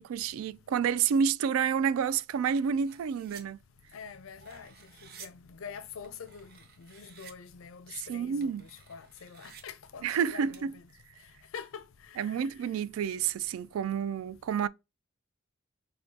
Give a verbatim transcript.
E quando eles se misturam, aí o negócio fica mais bonito ainda, né? É verdade. Fica, ganha força do, dos dois, né? Ou dos Sim. três, ou dos quatro, sei lá. É muito bonito isso, assim, como, como a